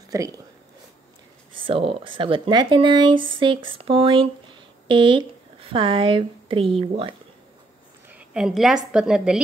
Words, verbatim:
three. So, sagot natin ay six point eight five three one. And last but not the least,